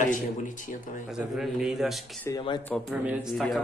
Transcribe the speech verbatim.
Tinha bonitinha também. Mas a vermelha acho que seria mais top. Vermelha destaca